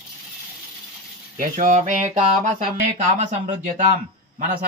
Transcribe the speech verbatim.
యశో మే కామ సమ్మే కామ సమృజ్యతాం మన